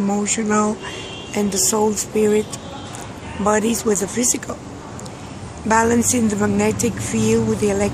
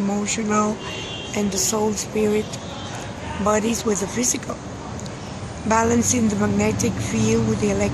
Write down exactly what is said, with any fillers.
emotional, and the soul, spirit bodies with the physical. Balancing the magnetic field with the electric